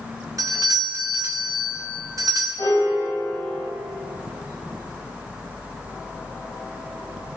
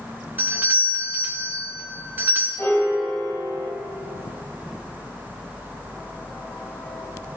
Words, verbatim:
(no speech)